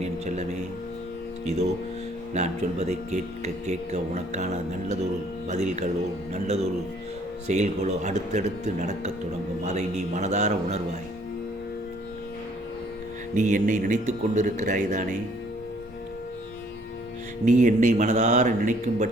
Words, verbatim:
என் செல்லமே, இதோ நான் சொல்வதை கேட்க கேட்க உனக்கான நல்லதொரு பதில்களோ நல்லதொரு செயல்களோ அடுத்தடுத்து நடக்கத் தொடங்கும். அதை நீ மனதார உணர்வாய். நீ என்னை நினைத்து கொண்டிருக்கிறாய் தானே? நீ என்னை மனதார நினைக்கும்படி